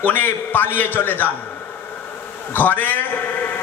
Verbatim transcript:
উনি পালিয়ে চলে যান। ঘরে